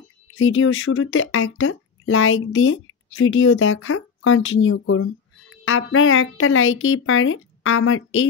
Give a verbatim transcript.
ভিডিওর শুরুতে একটা লাইক দিয়ে ভিডিও দেখা কন্টিনিউ করুন। আপনার একটা লাইকেই পারে আমার এই